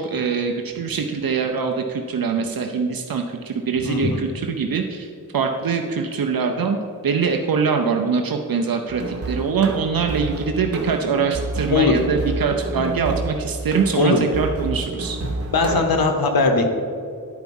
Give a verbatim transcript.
eee, güçlü bir şekilde yer aldığı kültürler, mesela Hindistan kültürü, Hı Brezilya hı. kültürü gibi farklı kültürlerden belli ekoller var buna çok benzer pratikleri olan. Onlarla ilgili de birkaç araştırma Olur. ya da birkaç belge atmak isterim. Sonra Olur. tekrar konuşuruz. Ben senden ha haber bekliyorum.